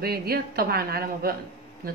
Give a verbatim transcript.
دي طبعا على ما بقى